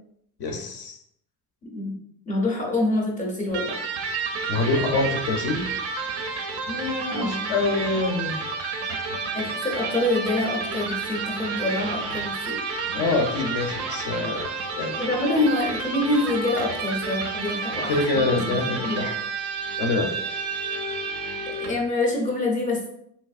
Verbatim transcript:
يس. إمم. مهدور حقهم هم في التمثيل والّا إيه؟ مهدور حقهم في التمثيل؟ مش آه. أوي يعني. يعني حسيت أبطال الرجالة أكتر بكتير بتاخد وضعها أكتر بكتير. آه أكيد ماشي بس يعني كده عامةً هو الكوميديانز رجالة أكتر الصراحة كده كده ده بيضحك. اسألي بقى. يعني بلاش الجملة دي بس